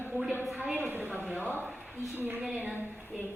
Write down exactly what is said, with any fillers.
고령 사회로 들어가고요. 이십육 년에는 예,